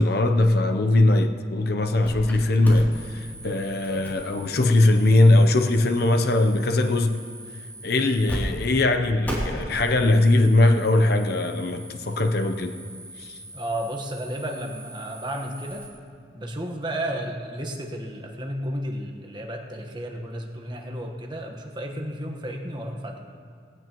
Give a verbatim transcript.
النهارده فموفي نايت ممكن مثلا اشوف لي فيلم، آه، او اشوف لي فيلمين، او اشوف لي فيلم مثلا بكذا جزء. ايه ال- ايه يعني الحاجه اللي هتيجي في دماغك اول حاجه لما تفكر تعمل كده؟ اه بص، غالبا لما بعمل كده بشوف بقى لستة الافلام الكوميدي اللي هي بقى التاريخيه اللي كل الناس بتقول انها حلوه وكده، بشوف اي فيلم فيهم فايتني واروح فاتحه.